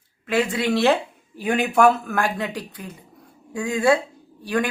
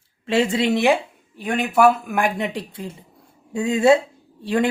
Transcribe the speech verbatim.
placed in a uniform magnetic field. This is a uniform